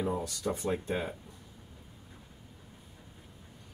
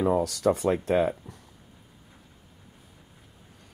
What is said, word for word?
and all stuff like that.